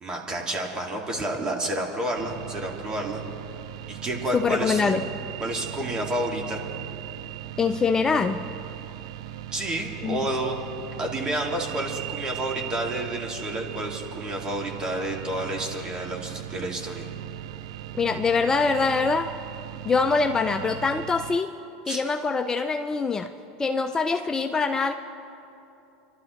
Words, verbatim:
Macachapa, no, pues la, la, será probarla, será probarla. ¿Y qué, cuál, Súper cuál, es, recomendable. cuál es tu comida favorita? En general, Sí, o ah, dime ambas, ¿cuál es tu comida favorita de Venezuela y cuál es tu comida favorita de toda la historia de la, de la historia? mira, de verdad, de verdad, de verdad, yo amo la empanada, pero tanto así que yo me acuerdo que era una niña que no sabía escribir para nada